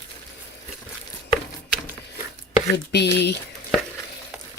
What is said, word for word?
would be